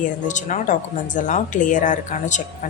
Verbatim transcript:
இருந்துச்சுன்னா டாக்குமெண்ட்ஸ் எல்லாம் கிளியராக இருக்கான்னு செக் பண்ணி